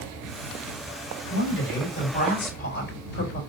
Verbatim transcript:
One day, the brass pot proposed